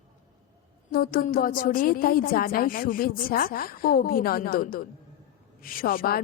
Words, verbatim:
নতুন বছরে তাই জানাই শুভেচ্ছা ও অভিনন্দন। সবার